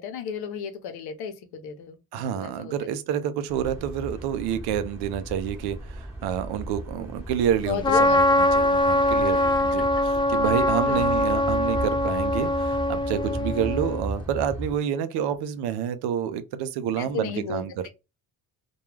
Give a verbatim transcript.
है ना कि चलो भई ये तो कर ही लेता है, इसी को दे दो, हाँ, ऐसा अगर बोलते हैं। इस तरह का कुछ हो रहा है तो फिर तो ये कह देना चाहिए कि अ, उनको अ, क्लियरली बहुत उनको समझा देना चाहिए। हाँ, क्लियरली जी, कि भाई हम नहीं अ, हम नहीं कर पाएँगे, आप चाहे कुछ भी कर लो अ, पर आदमी वही है ना कि ऑफ़िस में है तो एक तरह से गुलाम ऐसे बन नहीं के बोल काम कर सकते।